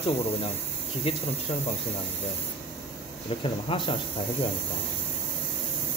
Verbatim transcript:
쪽으로 그냥 기계처럼 칠하는 방식은 아닌데 이렇게 하려면 하나씩 하나씩 다 해줘야 하니까